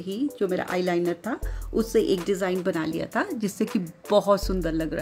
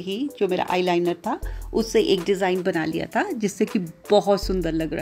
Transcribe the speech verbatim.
ही जो मेरा आईलाइनर था उससे एक डिज़ाइन बना लिया था जिससे कि बहुत सुंदर लग रहा है।